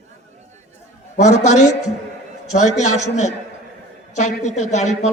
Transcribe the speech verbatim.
বারো তারিখ ছয়টি আসনে চারটিতে দাঁড়িয়ে